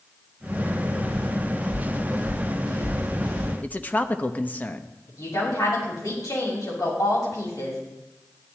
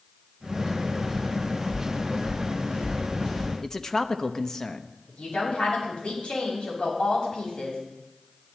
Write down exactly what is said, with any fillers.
It's a tropical concern. If you don't have a complete change, you'll go all to pieces.